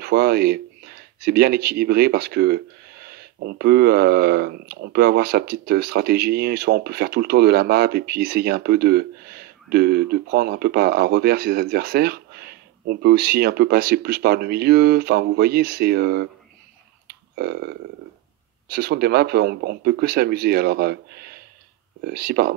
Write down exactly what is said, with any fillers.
fois et c'est bien équilibré parce que on peut euh, on peut avoir sa petite stratégie, soit on peut faire tout le tour de la map et puis essayer un peu de de, de prendre un peu par, à revers ses adversaires. On peut aussi un peu passer plus par le milieu. Enfin, vous voyez, c'est euh, euh, ce sont des maps on, on peut que s'amuser. Alors euh, si par